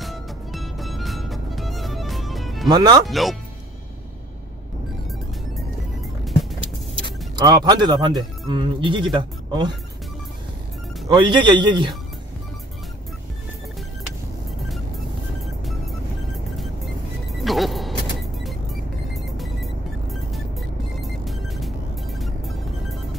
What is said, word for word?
맞나? Nope. 아 반대다 반대. 음 이기기다. 어, 어 이기기야 이기기야.